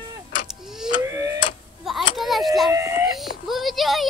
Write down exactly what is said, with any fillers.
Ve arkadaşlar bu videoyu